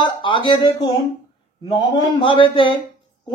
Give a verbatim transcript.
আগে দেখুন নবম ভাবেতে